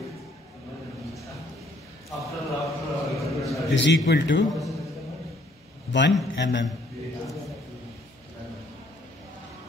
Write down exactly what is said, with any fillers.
is equal to one millimeter.